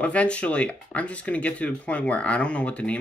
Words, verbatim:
Eventually, I'm just going to get to the point where I don't know what the name